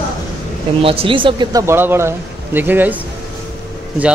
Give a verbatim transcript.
ये मछली सब कितना बड़ा बड़ा है देखिए गाइस।